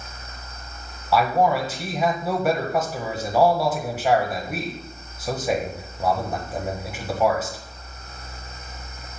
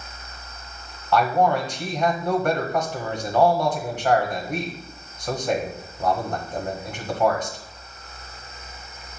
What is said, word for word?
I warrant he hath no better customers in all Nottinghamshire than we." So saying, Robin left them and entered the forest.